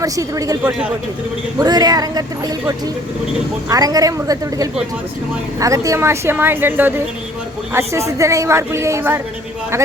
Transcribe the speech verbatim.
ஸ்ரீ திருவடிகள் போற்றி போற்றி. முருகரே அரங்கர் திருவடிகள் போற்றி. அரங்கரே முருகர் திருவடிகள் போற்றி. அகத்தியமாசியமா என்றெண்டோது அஸ்ய சித்தனை இவார் புலியை இவார்